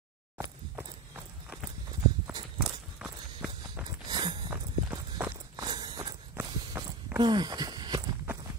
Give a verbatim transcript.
Hmm.